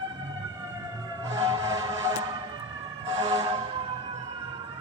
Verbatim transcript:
(no speech)